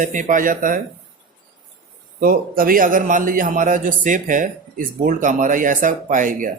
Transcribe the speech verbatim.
में पाया जाता है। तो कभी अगर मान लीजिए हमारा जो शेप है इस बोल्ट का हमारा ये ऐसा पाया गया,